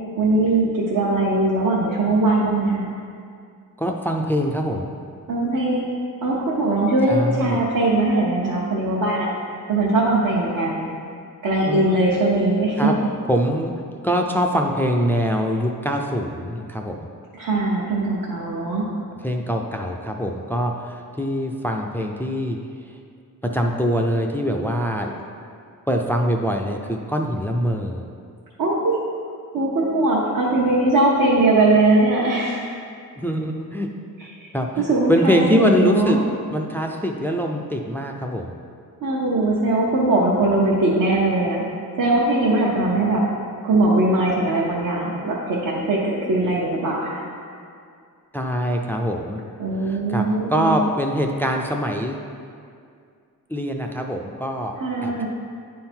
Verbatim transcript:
วันนี้มีกิจกรรมอะไรระหว่างช่วงว่างๆบ้างไหมคะก็ฟังเพลงครับผมฟังเพลงอ๋อคุณหมวกลองช่วยใช่แชร์เพลงมาให้หน่อยได้ไหมคะพอดีว่าบ้านอะเป็นคนชอบฟังเพลงเหมือนกันกำลังอินเลยช่วงนี้ ครับผมก็ชอบฟังเพลงแนวยุคเก้าสิบครับผมค่ะเพลงเก่าๆเนาะเพลงเก่าๆครับผมก็ที่ฟังเพลงที่ประจำตัวเลยที่แบบว่าเปิดฟังบ่อยๆเลยคือก้อนหินละเมอโอ้โหคุณหมวกเอาจริงๆนี่ชอบเพลงเดียวกันเลยนะเนี่ยครับรู้สึกว่าเป็นเพลงที่คลาสสิกมันรู้สึกเนาะมันคลาสสิกและโรแมนติกมากครับผมโอ้โฮแสดงว่าคุณหมวกเป็นคนโรแมนติกแน่เลยอะแสดงว่าเพลงนี้มันอาจจะทำให้แบบคุณหมวก remind ถึงอะไรบางอย่างแบบเหตุการณ์ที่เคยเกิดขึ้นอะไรอย่างงี้หรือเปล่าคะใช่ครับผมอืครับก็มเป็นเหตุการณ์สมัยเรียนนะครับผมก็ค่ะ แอบ